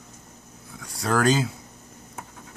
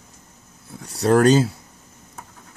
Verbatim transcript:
thirty.